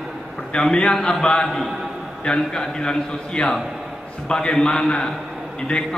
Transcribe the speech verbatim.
perdamaian abadi dan keadilan sosial sebagaimana dideklarasikan